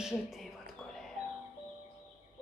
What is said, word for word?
Jetez votre colère.